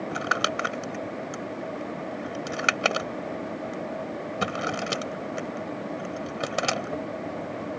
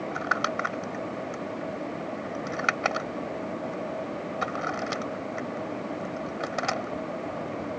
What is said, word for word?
(no speech)